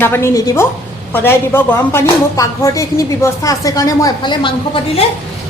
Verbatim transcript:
পানী নিদিব, সদায় দিব গৰম পানী। মোৰ পাকঘৰতে এইখিনি ব্যৱস্থা আছে কাৰণে মই এফালে মাংস পাতিলে